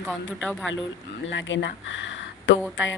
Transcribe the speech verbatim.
গন্ধটাও ভালো লাগে না, তো তাই